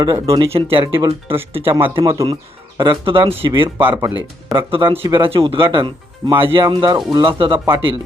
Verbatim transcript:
Donation charitable ट्रस्टच्या माध्यमातून रक्तदान शिबिर पार पडले। रक्तदान शिबिराचे उद्घाटन माजी आमदार उल्हासदादा पाटील